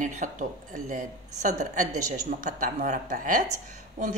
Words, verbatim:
نحطوا صدر الدجاج مقطع مربعات